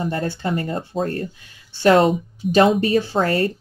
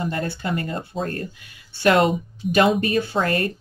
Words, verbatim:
that is coming up for you. So don't be afraid